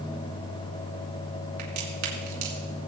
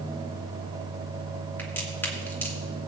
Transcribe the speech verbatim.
(no speech)